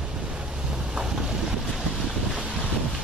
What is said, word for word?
(no speech)